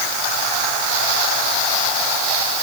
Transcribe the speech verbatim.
(no speech)